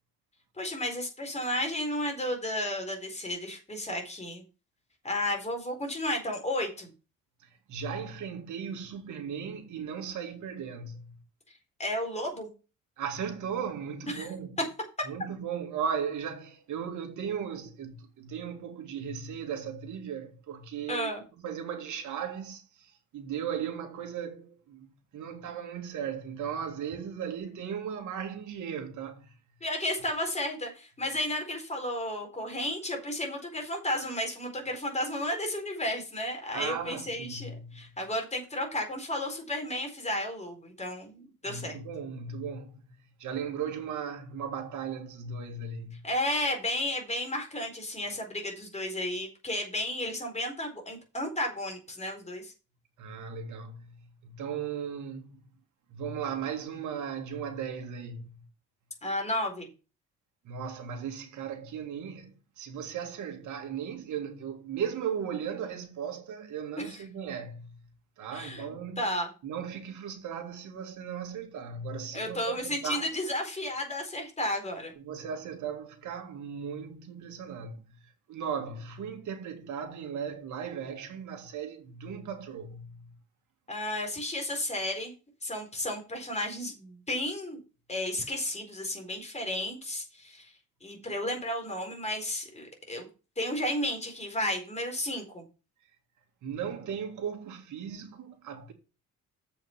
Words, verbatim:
Poxa, mas esse personagem não é do, da, da D C, deixa eu pensar aqui. Ah, vou, vou continuar então. Oito. Já enfrentei o Superman e não saí perdendo. É o Lobo? Acertou, muito bom. Muito bom. Olha, eu já eu, eu tenho eu, eu tenho um pouco de receio dessa trivia porque Ah, eu fazer uma de Chaves e deu ali uma coisa que não estava muito certa. Então, às vezes ali tem uma margem de erro, tá? pior que estava certa. Mas aí na hora que ele falou corrente, eu pensei motoqueiro fantasma, mas o motoqueiro fantasma não é desse universo, né? Aí eu Ah, pensei, sim. "Ixi, agora tem que trocar." Quando falou Superman, eu fiz, ah, é o Lobo. Então, deu Muito certo. bom, muito bom. Já lembrou de uma, uma batalha dos dois ali. É bem, é bem marcante, assim, essa briga dos dois aí, porque é bem, eles são bem antago- antagônicos, né, os dois. Ah, legal. Então, vamos lá, mais uma de um a dez aí. Ah, nove. Nossa, mas esse cara aqui eu nem. Se você acertar, eu nem, eu, eu, mesmo eu olhando a resposta, eu não sei quem é, tá? Então Tá. não fique frustrado se você não acertar. Agora, se Eu você tô me sentindo acertar, desafiada a acertar se agora. você acertar, eu vou ficar muito impressionado. Nove. Fui interpretado em li- live action na série Doom Patrol. Ah, assisti essa série. São, são personagens bem é, esquecidos, assim, bem diferentes. E pra eu lembrar o nome, mas eu tenho já em mente aqui, vai, número cinco. Não tenho corpo físico,